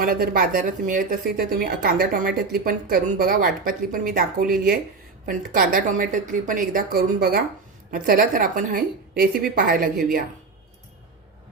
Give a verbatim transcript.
मला जर बाजारात मिळत असेल तर तुम्ही कांदा टोमॅटोतली पण करून बघा, वाटपातली पण मी दाखवलेली आहे, पण कांदा टोमॅटोतली पण एकदा करून बघा। चला तर आपण ही रेसिपी पाहायला घेऊया।